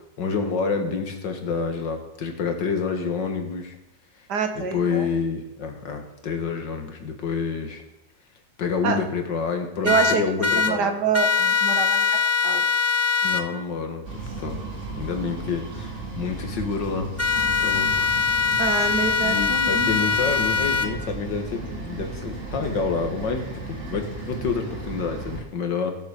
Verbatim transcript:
Onde eu moro é bem distante da, de lá. Teria que pegar três horas de ônibus. Ah, três, né? Depois. É, é, três horas de ônibus. Depois pegar Uber Ah, pra ir pra lá. E eu provavelmente achei pegar que Uber pra você ir pra lá. morava, morava na capital. Não, não moro. Então, ainda bem, porque muito inseguro lá. Tá louco. Ah, mas é E vai ter muita, muita gente, sabe? Mas deve ser, deve ser, tá legal lá. Mas, tipo, vai, vou ter outras oportunidades, sabe? Tipo, melhor